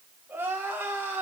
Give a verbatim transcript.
(no speech)